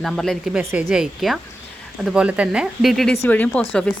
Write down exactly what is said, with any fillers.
നമ്പറിൽ എനിക്ക് മെസ്സേജ് അയയ്ക്കുക. അതുപോലെ തന്നെ ഡി ടി ഡി സി വഴിയും പോസ്റ്റ് ഓഫീസ്